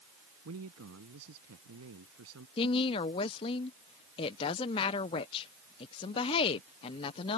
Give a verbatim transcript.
When he had gone, Missus Peck remained for some... Singing or whistling, it doesn't matter which. Makes them behave, and nothing else.